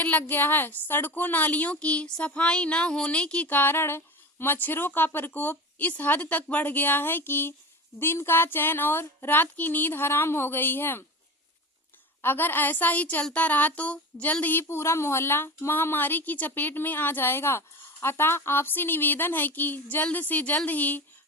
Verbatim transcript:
लग गया है। सड़कों नालियों की सफाई न होने के कारण मच्छरों का प्रकोप इस हद तक बढ़ गया है कि दिन का चैन और रात की नींद हराम हो गई है। अगर ऐसा ही चलता रहा तो जल्द ही पूरा मोहल्ला महामारी की चपेट में आ जाएगा। अतः आपसे निवेदन है कि जल्द से जल्द ही